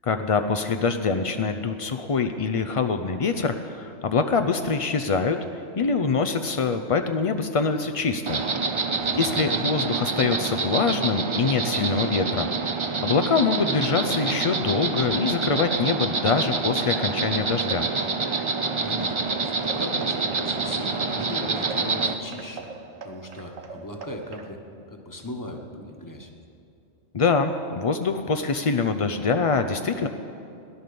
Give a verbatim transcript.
Когда после дождя начинает дуть сухой или холодный ветер, облака быстро исчезают или уносятся, поэтому небо становится чистым. Если воздух остается влажным и нет сильного ветра, облака могут держаться еще долго и закрывать небо даже после окончания дождя. Мгм. А как можно убедиться, что небо становится чище? Потому что облака и капли как бы смывают пыль и грязь. Да, воздух после сильного дождя действительно